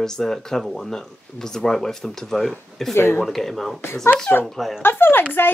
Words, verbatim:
is the clever one. That was the right way for them to vote if yeah. they want to get him out as a I strong feel, player. I feel like Zayn